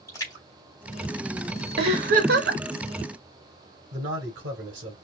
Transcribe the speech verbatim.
The naughty cleverness of